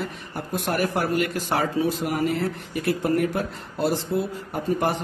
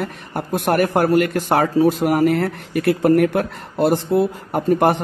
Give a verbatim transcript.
आपको सारे फार्मूले के शार्ट नोट्स बनाने हैं एक एक पन्ने पर और उसको अपने पास